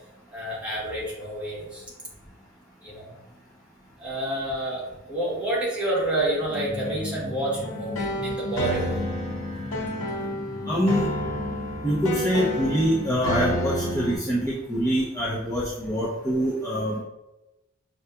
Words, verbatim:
uh, average movies, you know. Uh, what, what is your, uh, you know, like a recent watched movie in the Bollywood? Um, you could say Coolie. Uh, I have watched recently Coolie. I have watched War two. Uh,